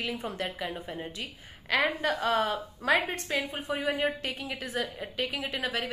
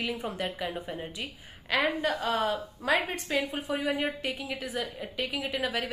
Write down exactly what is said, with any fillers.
healing from that kind of energy, and uh, might be it's painful for you and you're taking it as a taking it in a very